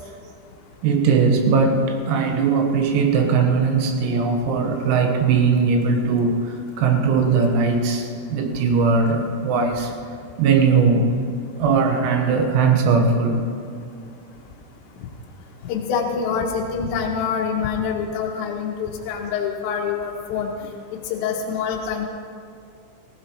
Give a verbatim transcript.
It is, but I do appreciate the convenience they offer, like being able to control the lights with your voice when you are hand, hands are full. Exactly, or setting timer or reminder without having to scramble for your phone. It's the small con-